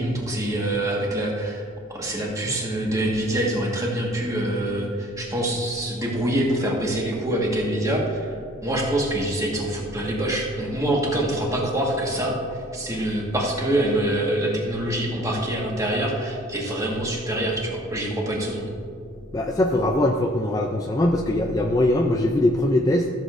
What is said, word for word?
Donc c'est euh, avec la, c'est la puce de Nvidia, ils auraient très bien pu, euh, je pense, se débrouiller pour faire baisser les coûts avec Nvidia. Moi je pense qu'ils essayent de s'en foutre plein les poches. Moi en tout cas on ne me fera pas croire que ça, c'est le, parce que euh, la technologie embarquée à l'intérieur est vraiment supérieure, tu vois. J'y crois pas une seconde. Bah, ça faudra voir une fois qu'on aura la console en main parce qu'il y, y a moyen. Moi j'ai vu les premiers tests.